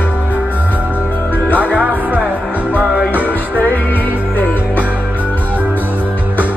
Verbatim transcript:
I got friends, but you stay there.